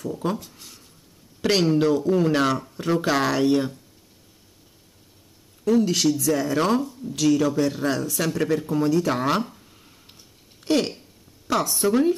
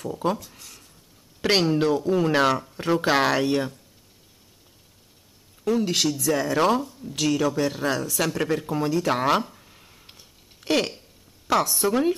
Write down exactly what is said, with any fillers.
fuoco, prendo una rocaille undici zero, giro per sempre per comodità e passo con il